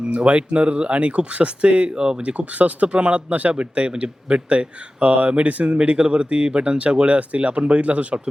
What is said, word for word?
whitener आणि खूप सस्ते म्हणजे खूप स्वस्त प्रमाणात नशा भेटत आहे म्हणजे भेटत आहे मेडिसिन मेडिकलवरती बटनच्या गोळ्या असतील आपण बघितलं असं शॉर्ट